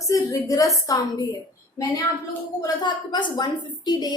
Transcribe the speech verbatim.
सबसे रिगरस काम भी है। मैंने आप लोगों को बोला था आपके पास एक सौ पचास डेज